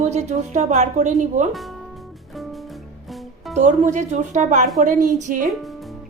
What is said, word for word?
তরমুজের জুসটা বার করে নিব। তরমুজের জুসটা বার করে নিয়েছি।